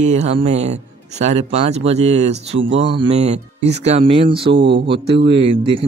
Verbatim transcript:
ये हमें साढ़े पाँच बजे सुबह में इसका मेन शो होते हुए देखने